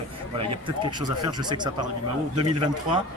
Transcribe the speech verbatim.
Voilà, il y a peut-être quelque chose à faire, je sais que ça parle du Mao. deux mille vingt-trois,